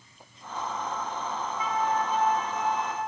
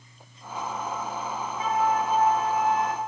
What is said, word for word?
(no speech)